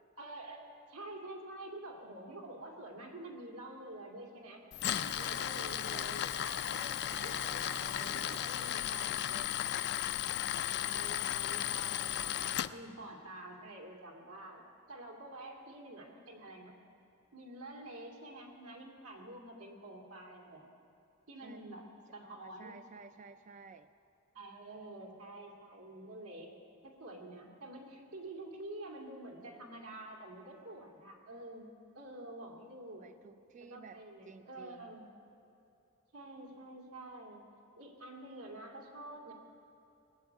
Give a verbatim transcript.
เออใช่ใช่ใช่ที่แบบโอ้โหพี่ก็บอกว่าสวยมากที่มันมีล่องเรือด้วยใช่ไหมแล้วก็มีมีอะไรนะเออมีเอ่ออะไรนะเขาเรียกอะไรนะเอ่อมีมีเอ่อรีสอร์ทดาวใช่เออจำได้แต่เราก็แวะที่หนึ่งอ่ะที่เป็นอะไรนะมิลเลอร์เลคใช่ไหมนะยังถ่ายรูปมาเป็นโปรไฟล์เลยอะที่มัใช่นแบบสะอ๋อท้อนใช่ใช่ใช่ใช่เออใช่ใช่มิลเลอร์เลคก็สวยดีนะแต่มันจริงๆทุกที่อะมันดูเหมือนจะธรรมดาแต่มันก็สวยอ่ะเออเออบอกไม่ถูก สวยทุกแล้วก็ไปที่แบบจเลยเออริงใช่ใช่ใช่อีกอันหนึ่งอะนะก็ชอบนะ